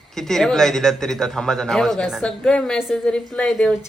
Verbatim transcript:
किती रिप्लाय दिलात तरी त्या थांबाचा नाव सगळे मेसेज रिप्लाय देऊ